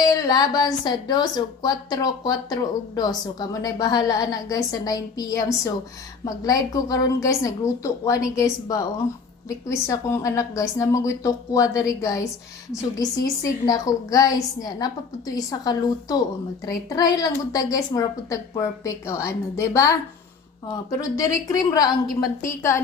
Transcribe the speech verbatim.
laban sa dos ug kwatro, kwatro ug dos. So kamo na bahala ana guys sa nine p m So mag-live ko karon guys, nagluto ko ani guys ba oh. Request akong anak guys na magoy tokwa diri guys. So gisisig na ko guys nya napaputo isa ka luto. Oh, mag-try try lang gud ta guys, mura pud tag perfect oh ano, di ba? Oh, pero diri cream ra ang gimantika